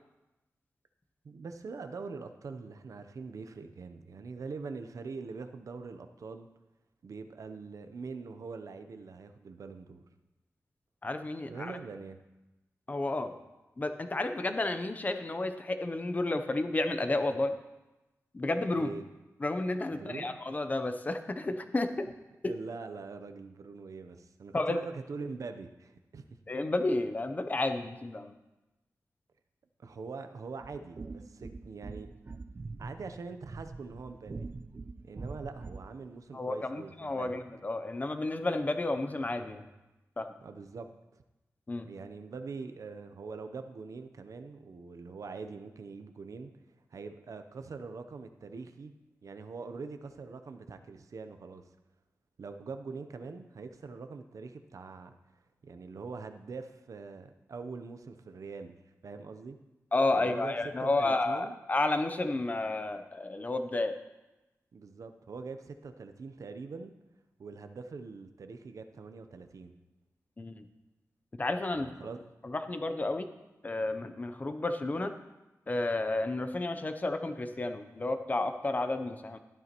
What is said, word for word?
بس لا، دوري الأبطال اللي احنا عارفين بيفرق جامد، يعني غالبا الفريق اللي بياخد دوري الأبطال بيبقى ال- منه هو اللعيب اللي هياخد البالون دور. عارف مين عارف؟ غالبا يعني. هو اه بس انت عارف بجد انا مين شايف ان هو يستحق البالون دور لو فريقه بيعمل اداء والله؟ بجد برونو. ايه؟ رغم ان انت هتتريق على الموضوع ده بس. لا لا يا راجل، برونو ايه بس؟ انا طب كنت فاكرك هتقول امبابي. امبابي ايه؟ لا امبابي عادي الموسم ده. هو هو عادي بس يعني، عادي عشان انت حاسبه ان هو امبابي، انما لا، هو عامل موسم هو كويس قوي، كموسم خلي هو بالك. جامد اه، انما بالنسبه لامبابي هو موسم عادي يعني. فاهم. اه بالظبط. امم يعني امبابي آه، هو لو جاب جونين كمان، واللي هو عادي ممكن يجيب جونين، هيبقى كسر الرقم التاريخي. يعني هو اوريدي كسر الرقم بتاع كريستيانو خلاص. لو جاب جونين كمان هيكسر الرقم التاريخي بتاع، يعني اللي هو هداف آه، اول موسم في الريال. فاهم قصدي؟ اه يعني هو ايوه جاب ايوه، ان هو ستة وتلاتين. اعلى موسم آه، اللي هو بدايه. بالظبط، هو جايب ستة وتلاتين تقريبا، والهداف التاريخي جايب تمانية وتلاتين. مم. انت عارف انا اللي فخلاص. فرحني برضو قوي آه، من من خروج برشلونه، آه، ان رافينيا مش هيكسر رقم كريستيانو اللي هو بتاع اكتر عدد مساهمات